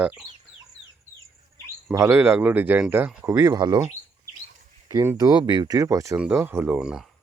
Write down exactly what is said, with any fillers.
ভালোই লাগলো ডিজাইনটা, খুবই ভালো, কিন্তু বিউটির পছন্দ হলো না।